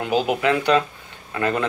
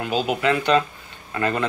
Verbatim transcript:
from Volvo Penta, and I'm gonna